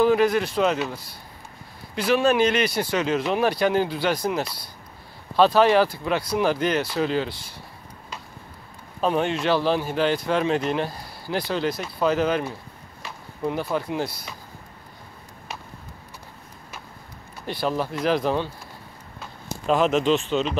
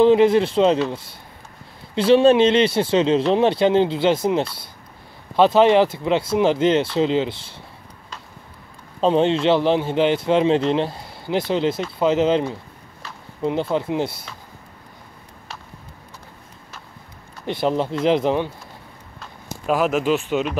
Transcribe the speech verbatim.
rezil rüsva ediyorlar. Biz onların iyiliği için söylüyoruz. Onlar kendini düzelsinler. Hatayı artık bıraksınlar diye söylüyoruz. Ama Yüce Allah'ın hidayet vermediğine ne söylesek fayda vermiyor. Bunun da farkındayız. İnşallah biz her zaman daha da dosdoğru,